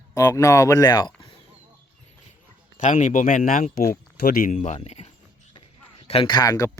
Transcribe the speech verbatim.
ออกนอเบิดแล้วทั้งนี้โบแมนนางปลูกทั่วดินบ่เนี่ยข้างๆก็